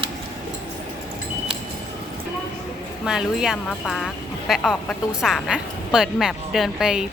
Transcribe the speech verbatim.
มาลุยยามมาปาร์คไปออกประตูสามนะเปิดแมปเดินไป